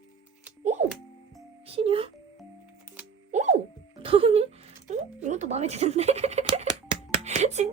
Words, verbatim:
오! 신유. 오! 더우니? 어? 이것도 마음에 드는데? 진